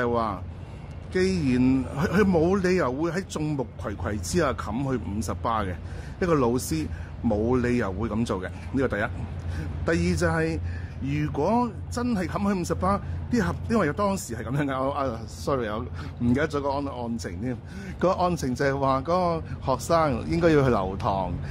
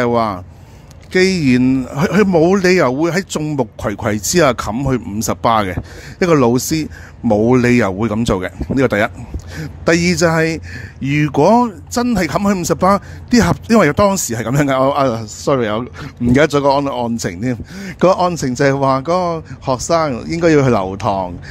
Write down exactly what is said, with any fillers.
係話，既然佢佢冇理由會喺眾目睽睽之下冚去五十巴嘅，一個老師冇理由會咁做嘅。呢個第一。第二就係、是，如果真係冚去五十巴，啲合因為當時係咁樣嘅，我啊 sorry 我唔記得咗個案案情添。個案情就係話嗰個學生應該要去留堂。